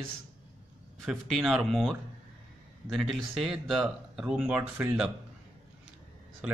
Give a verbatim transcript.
is fifteen or more, then it will say the room got filled up.